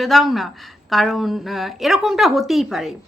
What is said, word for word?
দাও না, কারণ এরকমটা হতেই পারে।